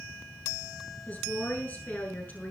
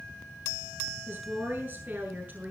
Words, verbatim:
His glorious failure to